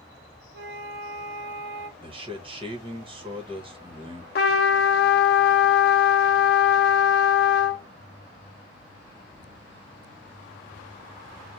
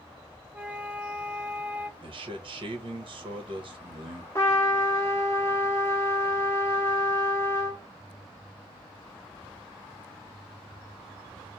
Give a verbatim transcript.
They shed shaving, sawdust, and lamp.